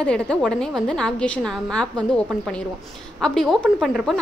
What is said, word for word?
அதை எடுத்து உடனே வந்து நேவிகேஷன் மேப் வந்து ஓப்பன் பண்ணிடுவோம். அப்படி ஓப்பன் பண்ணுறப்போ